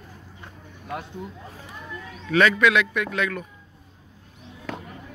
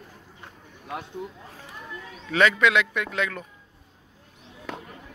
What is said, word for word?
Last to leg पे leg पे leg लो।